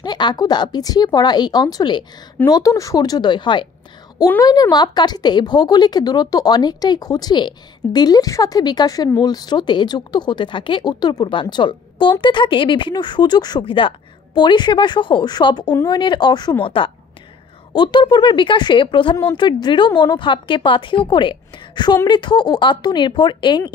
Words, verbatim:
একদা পিছিয়ে পড়া এই অঞ্চলে নতুন সূর্যোদয় হয়। উন্নয়নের মাপকাঠিতে ভৌগোলিক দূরত্ব অনেকটাই ঘুচিয়ে দিল্লির সাথে বিকাশের মূল স্রোতে যুক্ত হতে থাকে উত্তর পূর্বাঞ্চল। কমতে থাকে বিভিন্ন সুযোগ সুবিধা, পরিষেবা সহ সব উন্নয়নের অসমতা। উত্তর পূর্বের বিকাশে প্রধানমন্ত্রীর দৃঢ় মনোভাবকে পাথেয় করে সমৃদ্ধ ও আত্মনির্ভর এন